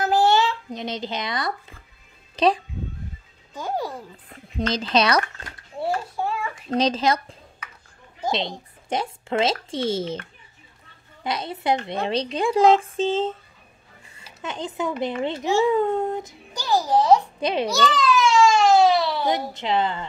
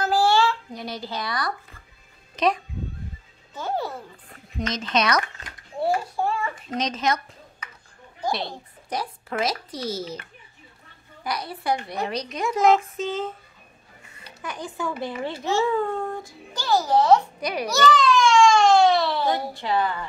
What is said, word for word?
Mommy? You need help? Okay? Thanks. Need help? Need help? Need help? Okay. That's pretty. That is a very good, Lexi. That is so very good. There it is. There it is. Yay! Good job.